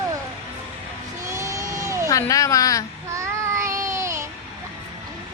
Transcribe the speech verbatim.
หันหน้ามา